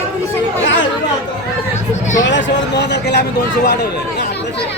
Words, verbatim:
सोळाशे वर नऊ हजार केला आम्ही दोनशे वाढवले.